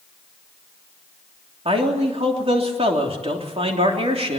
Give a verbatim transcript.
I only hope those fellows don't find our airship